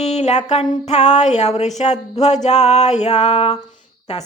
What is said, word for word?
नीलकण्ठाय वृषध्वजाय